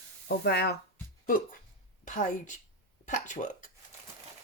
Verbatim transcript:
of our book page patchwork.